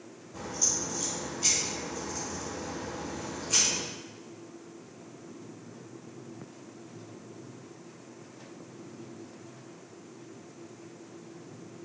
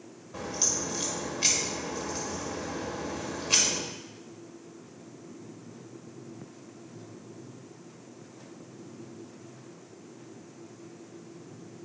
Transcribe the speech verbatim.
(no speech)